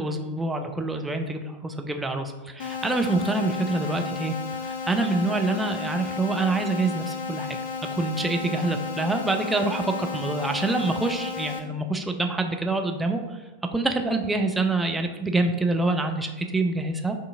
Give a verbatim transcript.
أسبوع والّا كل أسبوعين تجيب لي عروسة، تجيب لي عروسة. أنا مش مقتنع بالفكرة دلوقتي ليه؟ أنا من النوع اللي أنا عارف اللي هو أنا عايز أجهّز نفسي في كل حاجة، أكون شقتي جاهزة كلّها، بعد كده أروح أفكّر في الموضوع ده، عشان لمّا أخُش يعني لمّا أخُش قدّام حد كده وأقعد قدّامه، أكون داخل بقلب جاهز، أنا يعني بقلب جامد كده اللي هو أنا عندي شقتي مجهّزها